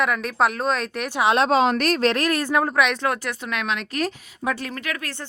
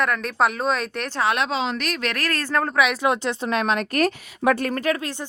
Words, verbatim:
రండి. పళ్ళు అయితే చాలా బాగుంది. వెరీ రీజనబుల్ ప్రైస్లో వచ్చేస్తున్నాయి మనకి. But limited pieces